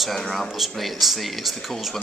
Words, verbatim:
turn around, possibly it's the it's the calls when